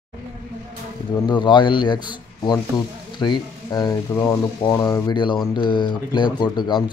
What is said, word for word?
இது வந்து Royal X one two three. இதுதான் வந்து போன வீடியோவில் வந்து ப்ளே போட்டு காமிச்சு